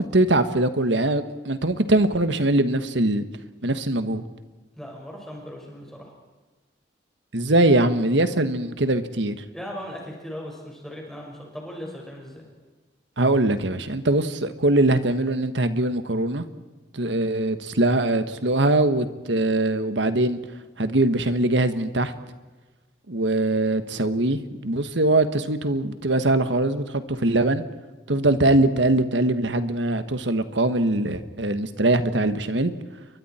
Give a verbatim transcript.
تتعب في ده كله يعني. ما انت ممكن تعمل مكرونه بشاميل بنفس ال... بنفس المجهود. لا ما اعرفش اعمل مكرونه بشاميل بصراحه. ازاي يا عم؟ دي اسهل من كده بكتير. يعني بعمل اكل كتير قوي بس مش لدرجه ان انا مش. طب قول لي اصلا بتعمل ازاي؟ هقول لك يا باشا. انت بص، كل اللي هتعمله ان انت هتجيب المكرونه، ت- آه، تسلقها آه، تسلقها وت... آه، وبعدين هتجيب البشاميل اللي جاهز من تحت وتسويه. بص، هو تسويته بتبقى سهله خالص. بتحطه في اللبن، تفضل تقلب تقلب تقلب لحد ما توصل للقوام ال- المستريح بتاع البشاميل.